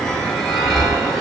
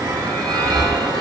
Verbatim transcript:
(no speech)